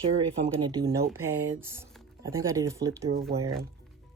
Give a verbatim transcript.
Sure if I'm gonna do notepads. I think I did a flip through where